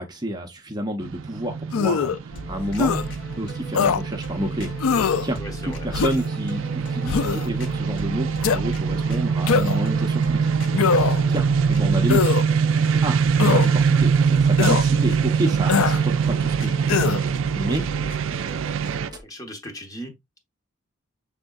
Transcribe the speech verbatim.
accès à suffisamment de, de pouvoir pour pouvoir, euh, à un moment, on peut aussi faire la recherche par mots-clés. Tiens, ouais, toute vrai. personne qui, qui, qui évoque ce genre de mots pourrait correspondre à une orientation politique. Tiens, bon, on a des mots. Ah, ça peut inciter. Ok, ça stocke pas tout ce que mais... En fonction de ce que tu dis,